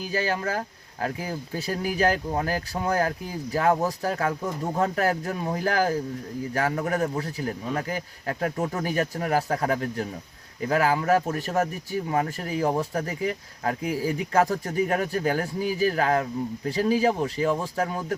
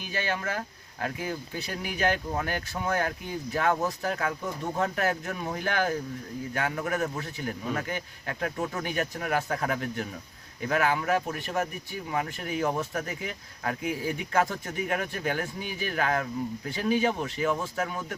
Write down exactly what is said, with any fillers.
নিয়ে যাই আমরা আর কি, পেশেন্ট নিয়ে যাই অনেক সময় আর কি যা অবস্থায়। কালকে দু ঘন্টা একজন মহিলা জাহান্নগরে বসেছিলেন, ওনাকে একটা টোটো নিয়ে যাচ্ছে না রাস্তা খারাপের জন্য। এবার আমরা পরিষেবা দিচ্ছি মানুষের এই অবস্থা দেখে আর কি, এদিক কাজ হচ্ছে ওদিক কাজ হচ্ছে, ব্যালেন্স নিয়ে যে পেশেন্ট নিয়ে যাবো সেই অবস্থার মধ্যে